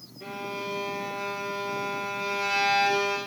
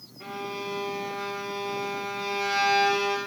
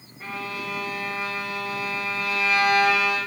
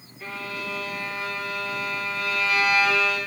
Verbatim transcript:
(no speech)